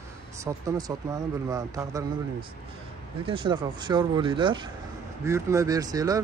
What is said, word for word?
Sotdimi, sotmadimi bilmadim, taqdirini bilmaysiz. Lekin shunaqa hushyor bo'linglar. Buyurtma bersanglar